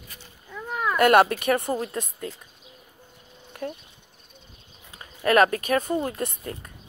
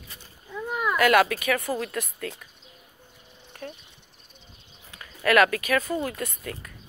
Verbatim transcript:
Ella, be careful with the stick. Okay? Ella, be careful with the stick.